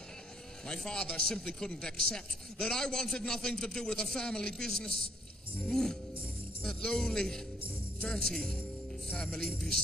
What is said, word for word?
My father simply couldn't accept that I wanted nothing to do with the family business. That lowly, dirty family business.